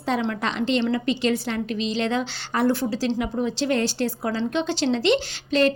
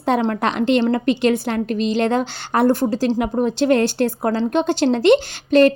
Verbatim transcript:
ఇస్తారన్నమాట. అంటే ఏమన్నా పికిల్స్ లాంటివి లేదా వాళ్ళు ఫుడ్ తింటున్నప్పుడు వచ్చి వేస్ట్ చేసుకోవడానికి ఒక చిన్నది ప్లేట్